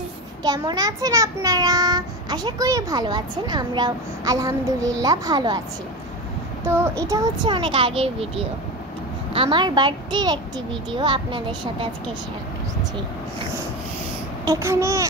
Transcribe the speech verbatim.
কেমন আছেন আপনারা? আশা করি ভালো আছেন। আমরাও আলহামদুলিল্লাহ ভালো আছি। তো এটা হচ্ছে অনেক আগের ভিডিও, আমার বার্থডের একটি ভিডিও আপনাদের সাথে আজকে শেয়ার করছি। এখানে